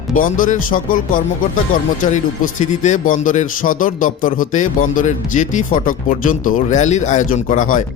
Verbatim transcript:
বন্দরের সকল কর্মকর্তা কর্মচারীর উপস্থিতিতে বন্দরের সদর দপ্তর হতে বন্দরের জেটি ফটক পর্যন্ত র্যালির আয়োজন করা হয়।